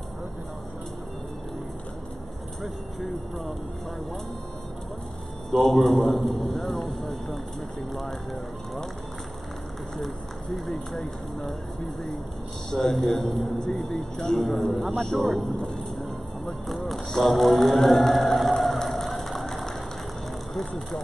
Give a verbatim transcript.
Doberman. They're also transmitting live here as well. This is T V Jason, uh, T V Second T V Chandra. Amateur. Yeah, Amateur. Samoyed. Uh, Chris has got